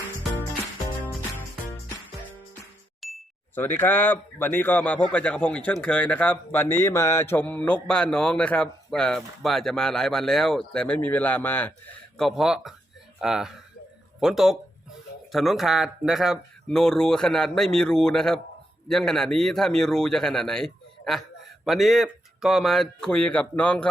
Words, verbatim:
สวัสดีครับวันนี้ก็มาพบกับจักรพงศ์อีกเช่นเคยนะครับวันนี้มาชมนกบ้านน้องนะครับว่าจะมาหลายวันแล้วแต่ไม่มีเวลามาก็เพราะฝนตกถนนขาดนะครับโนรูขนาดไม่มีรูนะครับยังขนาดนี้ถ้ามีรูจะขนาดไหนอ่ะวันนี้ก็มาคุยกับน้องเขา